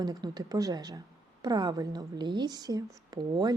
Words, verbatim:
виникнути пожежа? Правильно, в лісі, в полі.